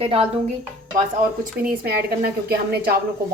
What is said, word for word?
डाल दूँगी बस, और कुछ भी नहीं इसमें ऐड करना, क्योंकि हमने चावलों को